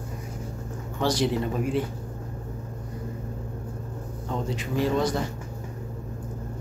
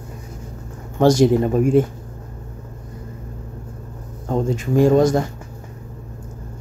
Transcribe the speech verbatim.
मस्जिद नबवी दे और जुम्मे रोज़ दा